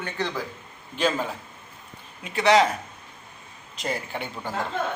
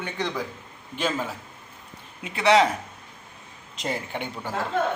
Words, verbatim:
நிற்குது பாரு கேம் மேலே நிற்குதா சரி கடை போட்டு வந்துடுறேன்